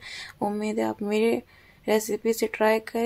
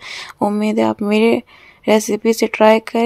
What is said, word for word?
उम्मीद है आप मेरे रेसिपी से ट्राई करें।